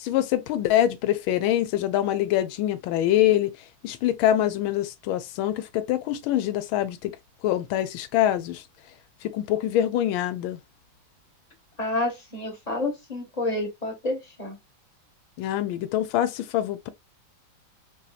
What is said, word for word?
Se você puder, de preferência, já dar uma ligadinha para ele, explicar mais ou menos a situação, que eu fico até constrangida, sabe, de ter que contar esses casos. Fico um pouco envergonhada. Ah, sim, eu falo sim com ele, pode deixar. Ah, amiga, então faça esse favor